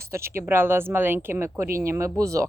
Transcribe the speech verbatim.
Косточки брала з маленькими коріннями бузок.